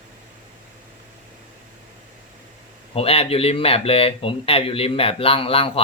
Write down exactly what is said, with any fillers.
ผมแอบอยู่ริมแมปเลยผมแอบอยู่ริมแมปล่างล่างขวา